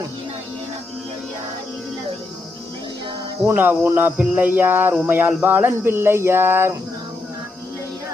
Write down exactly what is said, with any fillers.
Una Una Pillaiyar, Umaiyal Balan Pillaiyar.